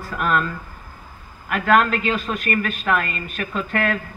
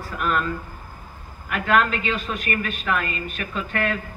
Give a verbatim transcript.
אדם בגיל שלושים ושתיים שכותב